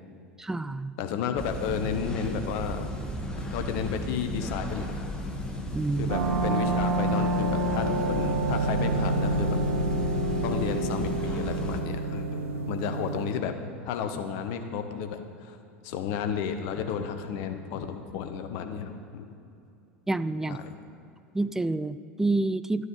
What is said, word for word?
ค่ะแต่ส่วนมากก็แบบเออเน้นเน้นแบบว่าเราจะเน้นไปที่ดีไซน์เป็นคือแบบเป็นวิชาไฟนอลคือแบบถ้าทุกคนถ้าใครไม่ผ่านนะคือแบบต้องเรียนซ้ำอีกปีอะไรประมาณเนี้ยมันจะโหดตรงนี้ที่แบบถ้าเราส่งงานไม่ครบหรือแบบส่งงานเลทเราจะโดนหักคะแนนพอสมควรอะไรประมาณนี้อย่างอย่างที่เจอที่ที่